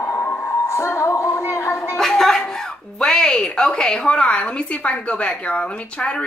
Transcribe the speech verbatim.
Wait, okay, hold on. Let me see if I can go back, y'all. Let me try to